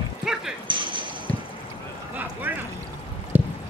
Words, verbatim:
¡Corte! ¡Va, buena!